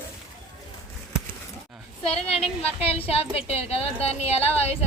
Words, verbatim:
సరేనండి, మక్కలు షాప్ పెట్టారు కదా, దాన్ని ఎలా వాయిస్